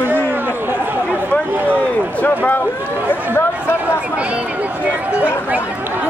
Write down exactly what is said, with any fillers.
funny. Chill, bro. Bro, it's up last month.